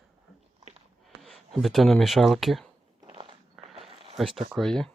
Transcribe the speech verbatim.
бетономішалки. Ось такої.